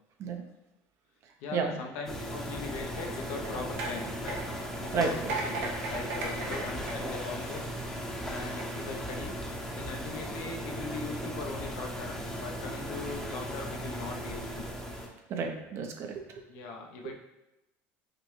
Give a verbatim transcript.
Then, Yeah, yeah, sometimes money wasted without proper training, right? right. Like uh, without understanding the concept and without studying. Then ultimately it will be useful for only short term, but coming to long term, it will not be useful. Right, that's correct. Yeah, if it